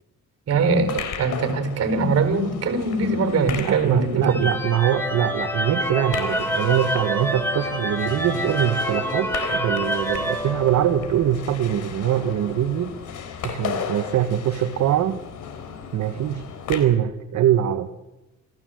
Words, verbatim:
يعني انت هتتكلم عربي وتتكلم انجليزي برضه، يعني لا بتتكلم ما الاتنين لا لا موجودين. ما هو لا لا الميكس ده يا معلم، الميكس صعب. يعني انت بتشرح بالانجليزي بتقول المصطلحات بال- بتفسيرها بالعربي وبتقول المصطلحات بالانجليزي، انما بالانجليزي احنا من ساعة ما نخش القاعة مفيش كلمة تتقال عربي.